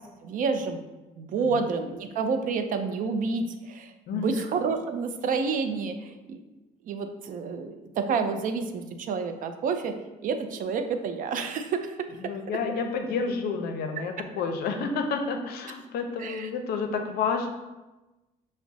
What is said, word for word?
свежим, бодрым, никого при этом не убить, быть в хорошем настроении. И и вот, э, такая вот зависимость у человека от кофе, и этот человек- это я. Ну, я я поддержу, наверно, я такой же. Поэтому мне тоже так важно